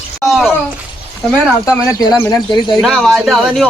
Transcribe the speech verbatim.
તમે આવતા મને પેલા મહિના પેલી તારીખ ના વાયદા હવે નહીં